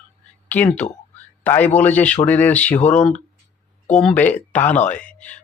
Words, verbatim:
কিন্তু তাই বলে যে শরীরের শিহরণ কমবে তা নয়।